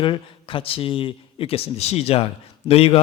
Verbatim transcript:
같이 읽겠습니다. 시작. 너희가